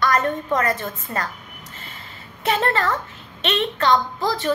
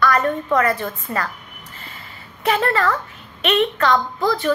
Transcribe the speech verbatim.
আলোয় পড়া জ্যোৎস্না। কেননা এই কাব্য